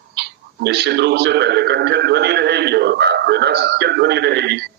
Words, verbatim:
निश्चित रूप से पहले कंठे ध्वनि रहेगी और बाद में नासिक ध्वनि रहेगी।